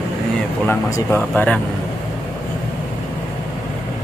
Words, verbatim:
Ini pulang masih bawa barang.